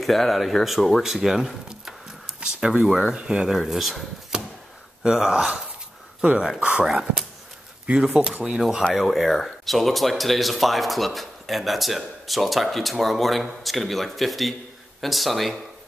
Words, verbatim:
That out of here so it works again. It's everywhere. Yeah, there it is. Ugh. Look at that crap. Beautiful, clean Ohio air. So it looks like today's a five clip, and that's it. So I'll talk to you tomorrow morning. It's gonna be like fifty and sunny.